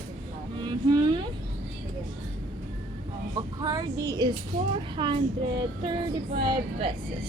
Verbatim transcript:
Mm-hmm. Ang Bacardi is four hundred thirty-five pesos.